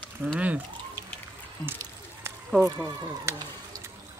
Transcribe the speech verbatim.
हो हो हो हो